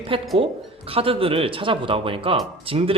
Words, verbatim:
펫고 카드들을 찾아보다 보니까 징들의